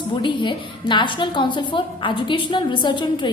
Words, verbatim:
Body है national council for educational research and training.